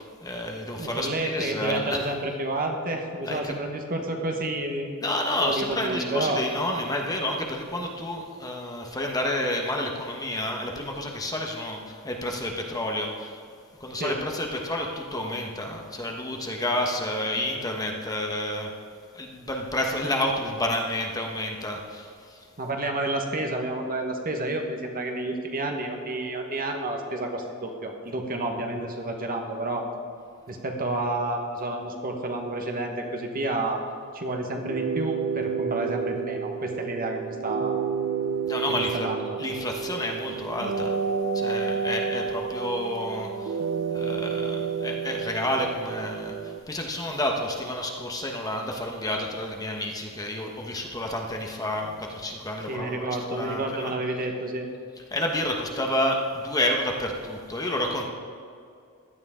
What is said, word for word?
eh, non farla Le, le spesa. diventano sempre più alte, Hai usano sempre cap- il discorso così No, no, sempre il rivoluzionario, discorso dei però nonni, ma è vero, anche perché quando tu eh, fai andare male l'economia, la prima cosa che sale sono- è il prezzo del petrolio. Quando sale il sì, prezzo del petrolio tutto aumenta, c'è la luce, il gas, eh, internet, eh, il, il prezzo dell'auto banalmente aumenta. ma parliamo della spesa, vogliamo parlare della spesa. Io mi sembra che negli ultimi anni, ogni, ogni anno la spesa costa il doppio. Il doppio no, ovviamente sto esagerando, però rispetto a non so, l'anno scorso, l'anno precedente e così via, ci vuole sempre di più per comprare sempre di meno. Questa è l'idea che mi sta, No, no, che ma mi sta l'infla- dando. l'inflazione è molto alta, cioè è, è proprio eh, è, è reale come... Penso che sono andato la settimana scorsa in Olanda a fare un viaggio tra dei miei amici, che io ho vissuto là tanti anni fa, quattro cinque anni, Sì, mi lavoravo in un ricordo, mi ristorante, ricordo me no? l'avevi detto, sì. E la birra costava due euro dappertutto. Io lo racconto